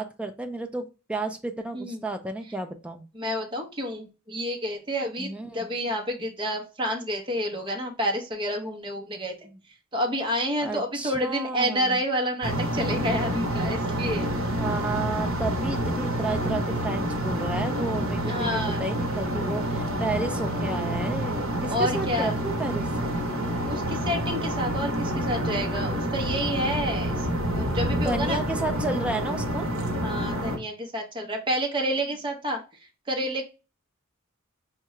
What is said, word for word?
बात करता है, मेरा तो प्याज पे इतना हम्म। गुस्सा आता है ना, क्या बताऊं। मैं बताऊं क्यों। ये गए थे अभी, हम्म। जब ये यहाँ पे गिर- अ, फ्रांस गए थे ये लोग, है ना, पेरिस वगैरह घूमने वूमने गए थे। तो अभी आए हैं, तो अभी थोड़े अच्छा। दिन एन आर आई वाला नाटक चलेगा यार इनका, इसलिए। हाँ, तभी इतनी इतरा इतरा के फ्रेंच बोल रहा है वो, मेरे को तो ये पता हाँ। ही नहीं था कि वो पेरिस होके आया है। किसके और साथ क्या, गया था वो पेरिस। उसकी सेटिंग के साथ, और किसके साथ जाएगा, उसका यही है। जब भी होगा ना। धनिया के साथ चल रहा है ना उसका। हाँ, धनिया के साथ चल रहा है, पहले करेले के साथ था। करेले